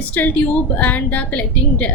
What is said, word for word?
crystal tube and the collecting